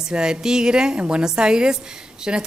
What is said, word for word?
ciudad de Tigre, en Buenos Aires. Yo en